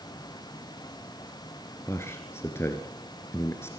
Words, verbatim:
Wash the tail in the mixer.